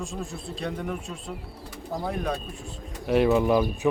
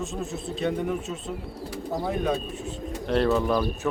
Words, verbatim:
Uçursun uçursun, kendinden uçursun ama illa ki uçursun. Yani. Eyvallah abicim. Çok